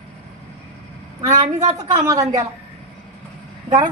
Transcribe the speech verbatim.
आणि आम्ही जातो कामाधंद्याला. घरात